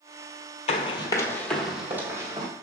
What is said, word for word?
(no speech)